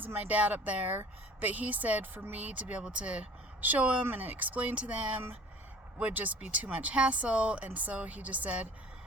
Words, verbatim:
my dad up there, but he said for me to be able to show them and explain to them would just be too much hassle, and so he just said,